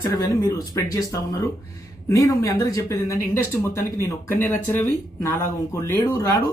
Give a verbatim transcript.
రచ్చరవి మీరు స్ప్రెడ్ చేస్తా ఉన్నారు. నేను మీ అందరికి చెప్పేది ఏంటంటే ఇండస్ట్రీ మొత్తానికి నేను ఒక్కనే రచ్చరవి, నాలాగా ఇంకో లేడు రాడు.